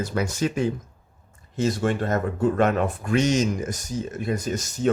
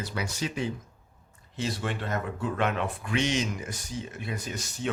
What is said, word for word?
Man City, he's going to have a good run of green. A sea, you can see a sea of